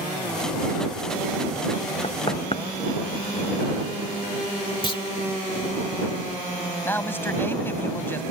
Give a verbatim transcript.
Now, Mister David, if you will just